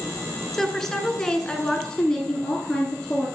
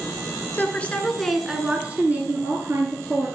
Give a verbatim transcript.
So for several days I watched him making all kinds of toys.